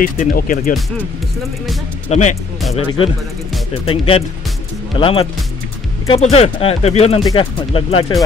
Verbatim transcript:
Din okay ra gyud. Mm, lami man sa. Lami. Oh, very good. Okay, thank God. Salamat. Ikaw po sir, uh, interviewon nanti ka. Mag-vlog-vlog sir.